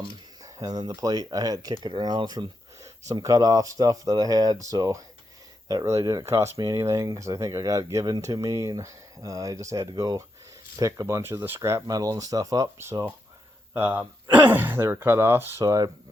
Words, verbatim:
Um, and then the plate I had kicking around from some cut-off stuff that I had, so that really didn't cost me anything because I think I got it given to me, and uh, I just had to go pick a bunch of the scrap metal and stuff up. So um, they were cut off, so I